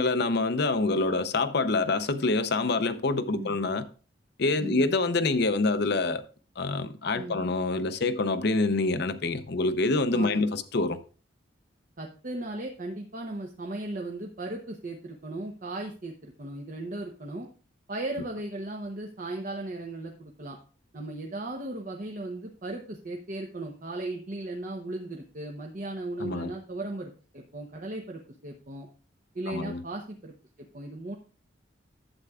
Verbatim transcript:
நம்ம வந்து அவங்களோட சாப்பாட்ல ரசத்திலயோ, சாம்பார்லயோ போட்டு குடுக்கணும்னா, எ எத வந்து நீங்க வந்து அதுல அ ஆட் ம். பண்ணணும், இல்ல சேர்க்கணும் அப்படின்னு நீங்க நெனைப்பீங்க? உங்களுக்கு எது வந்து மைண்ட்ல ஃபர்ஸ்ட் வரும்? சத்துனாலே கண்டிப்பா நம்ம சமையல்ல வந்து பருப்பு சேர்த்துருக்கணும், காய் சேர்த்துருக்கணும். இது ரெண்டும் இருக்கணும். பயறு வகைகள்லாம் வந்து சாயங்கால நேரங்கள்ல குடுக்கலாம். நம்ம ஏதாவது ஒரு வகையில வந்து பருப்பு சேர்த்தே இருக்கணும். காலை இட்லிலன்னா உளுந்து இருக்கு. மத்தியான ஆமாங்க, உணவுலனா துவரம் பருப்பு சேர்ப்போம். கடலை பருப்பு சேர்ப்போம். இல்லைன்னா ஆமாங்க. பாசி பருப்பு சேர்ப்போம். இது மூணு